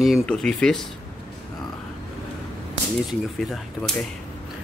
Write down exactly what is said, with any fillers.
Ini untuk three phase. Ini single phase lah kita pakai.